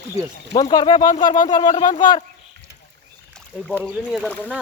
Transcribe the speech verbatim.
বন্ধ কর বে, বন্ধ কর, বন্ধ কর, মোটর বন্ধ কর। এই বড়গুলো নিয়ে যাওয়ার পর না